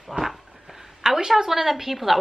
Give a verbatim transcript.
flat. I wish I was one of them people that